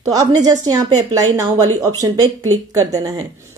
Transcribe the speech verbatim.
तो आपने जस्ट यहाँ पे अप्लाई नाउ वाली ऑप्शन पे क्लिक कर देना है।